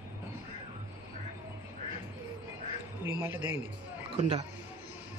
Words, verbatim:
কোনটা